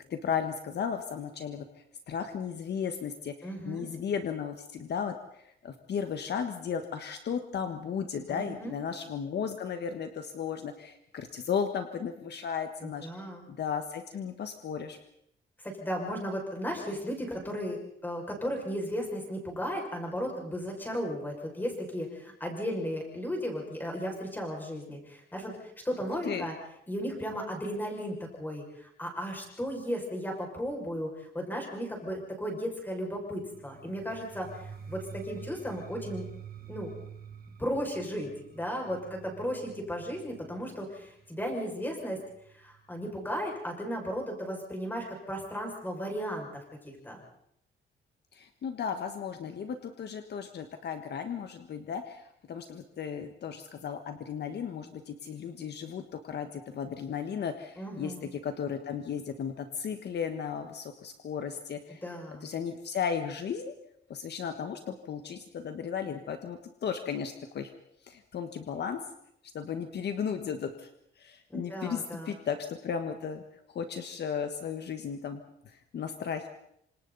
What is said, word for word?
Как ты правильно сказала в самом начале, вот страх неизвестности, Мгм. неизведанного, всегда вот э, в первый шаг сделать, а что там будет, да, и для Мгм. нашего мозга, наверное, это сложно, кортизол там повышается наш, Да. да, с этим не поспоришь. Кстати, да, можно вот, знаешь, есть люди, которые, э, которых неизвестность не пугает, а наоборот как бы зачаровывает. Вот есть такие отдельные люди, вот я, я встречала в жизни, знаешь, вот что-то Ух ты, новенькое, и у них прямо адреналин такой. А, а что если я попробую? Вот знаешь, у них как бы такое детское любопытство. И мне кажется, вот с таким чувством очень, ну, проще жить, да, вот как-то проще идти по жизни, потому что тебя неизвестность а, не пугает, а ты, наоборот, это воспринимаешь как пространство вариантов каких-то. ну да, возможно. Либо тут уже тоже такая грань может быть, да, потому что вот ты тоже сказала адреналин, может быть, эти люди живут только ради этого адреналина. Есть Мгм. такие, которые там ездят на мотоцикле на высокой скорости. Э, То Да. есть они, вся их жизнь посвящена тому, чтобы получить этот адреналин. Поэтому тут тоже, конечно, такой тонкий баланс, чтобы не перегнуть этот, не Да, да. переступить так, что прям это хочешь э, свою жизнь там на страхе.